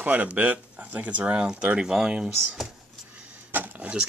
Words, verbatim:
quite a bit. I think it's around thirty volumes. I just